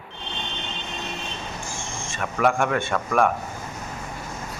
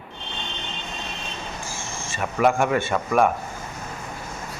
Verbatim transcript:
শাপলা খাবে? শাপলা?